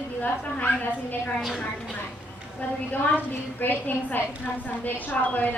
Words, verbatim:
to be left behind as we make our new mark in life. Whether we go on to do great things like become some big shot lawyer